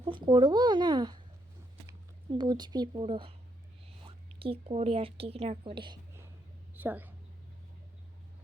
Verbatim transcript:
করবো না, বুঝবি পুরো কি করি আর কি না করি। চল।